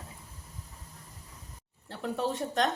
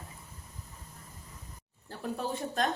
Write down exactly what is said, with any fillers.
आपण पाहू शकता